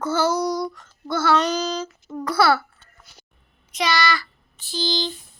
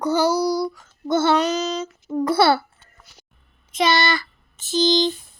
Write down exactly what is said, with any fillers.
ঘ ঘ ঘ চা চি